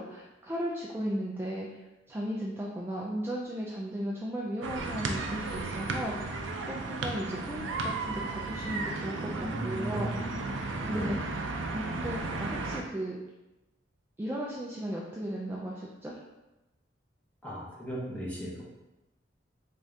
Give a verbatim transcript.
칼을 쥐고 있는데 잠이 든다거나 운전 중에 잠들면 정말 위험한 상황이 있을 수 있어서 꼭 한번 이제 클리닉 같은 데 가보시는 게 좋을 것 같고요. 네. 음 또 아 혹시 그 일어나시는 시간이 어떻게 된다고 하셨죠? 아 새벽 네 시에서?